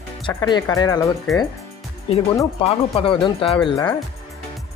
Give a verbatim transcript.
சர்க்கரையை கரையிற அளவுக்கு. இதுக்கு ஒன்றும் பாகு பதம் எதுவும் தேவையில்லை.